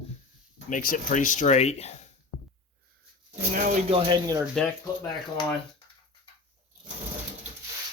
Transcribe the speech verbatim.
Makes it pretty straight. And now we go ahead and get our deck put back on.